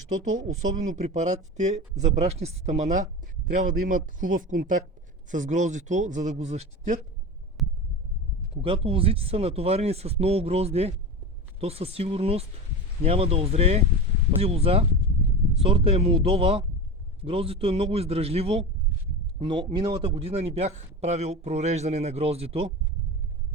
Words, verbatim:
Защото особено препаратите за брашнистата мана трябва да имат хубав контакт с гроздето, за да го защитят. Когато лозите са натоварени с много грозде, то със сигурност няма да озрее. Тази лоза, сорта е Молдова, гроздето е много издръжливо, но миналата година не бях правил прореждане на гроздето.